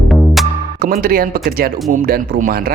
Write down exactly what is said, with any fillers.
Kementerian Pekerjaan Umum dan Perumahan